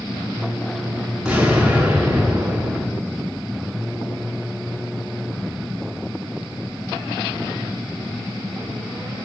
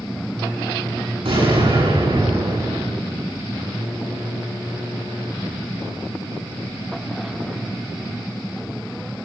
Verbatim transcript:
(no speech)